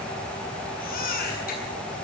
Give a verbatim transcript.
(no speech)